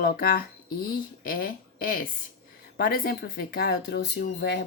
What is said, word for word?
colocar I E S. Para exemplificar, eu trouxe o verbo